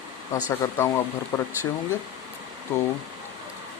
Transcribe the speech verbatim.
आशा करता हूँ आप घर पर अच्छे होंगे। तो